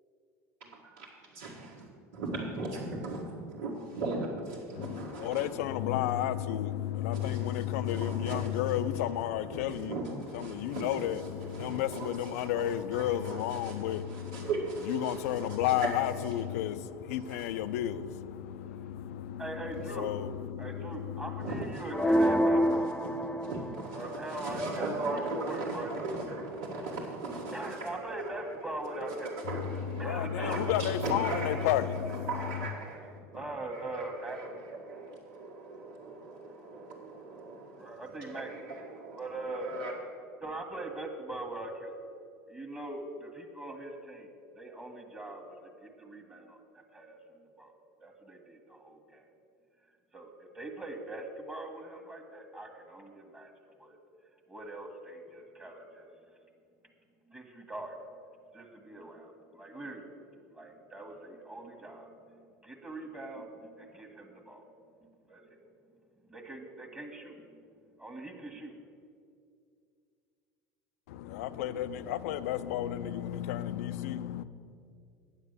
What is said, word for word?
Or they turn a blind eye to it. And I think when it comes to them young girls, we talking about R. Kelly, you know that them messing with them underage girls is wrong, but you gonna turn a blind eye to it because he paying your bills. Hey, hey, Drew. So, hey, Drew, I'm gonna give you an example. Damn, who got their phone in their pocket? Uh, uh, Max. I think Max. But, uh, so I play basketball with R. Kelly. You know, the people on his team, their only job was to get the rebound and pass him the ball. That's what they did the whole game. So if they played basketball with him like that, I can only imagine what, what else they just kind of just disregarded just to be around. Like, literally. Like, that was their only job. Get the rebound and give him the ball. That's it. They can't, they can't shoot. Only he can shoot. Yeah, I played that nigga. I played basketball with that nigga when he came to D C